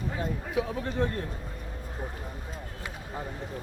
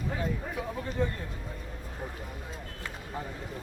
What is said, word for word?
നമുക്ക്